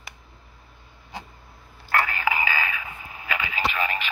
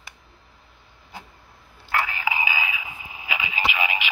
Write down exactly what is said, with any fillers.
Good evening, Dave. Everything's running